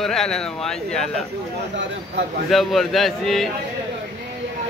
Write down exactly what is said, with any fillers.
माशाल्लाह जबरदस्त।